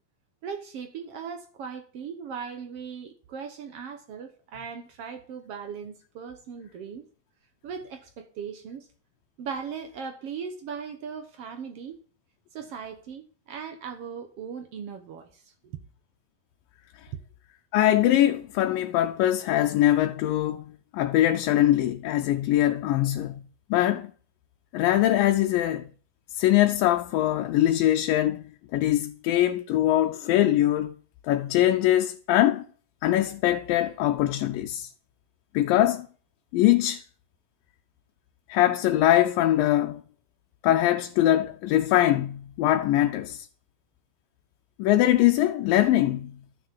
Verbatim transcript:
like shaping us quietly while we question ourselves and try to balance personal dreams with expectations bala- uh, placed by the family, society, and our own inner voice. I agree. For me, purpose has never to appear suddenly as a clear answer, but rather as is a series of uh, realization that is came throughout failure, the changes and unexpected opportunities. Because each has a life and uh, perhaps to that refine what matters, whether it is a learning